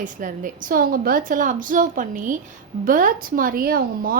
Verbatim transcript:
வயசுலேருந்தே. ஸோ அவங்க பேர்ட்ஸ் எல்லாம் அப்சர்வ் பண்ணி பேர்ட்ஸ் மாதிரியே அவங்க